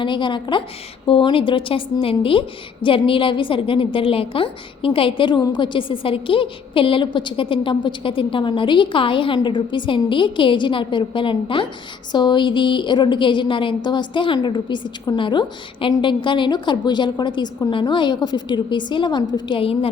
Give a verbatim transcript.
అనే కానీ అక్కడ ఓ నిద్ర వచ్చేస్తుందండి, జర్నీలు అవి సరిగ్గా నిద్ర లేక. ఇంకైతే రూమ్కి వచ్చేసేసరికి పిల్లలు పుచ్చకాయ తింటాం పుచ్చకాయ తింటామన్నారు. ఈ కాయ హండ్రెడ్ రూపీస్ అండి, కేజీ నలభై రూపాయలంట. సో ఇది రెండు కేజీన్నర ఎంతో వస్తే హండ్రెడ్ రూపీస్ ఇచ్చుకున్నారు. అండ్ ఇంకా నేను కర్బూజాలు కూడా తీసుకున్నాను, అవి ఒక ఫిఫ్టీ రూపీస్ ఇలా వన్ ఫిఫ్టీ అయ్యింది.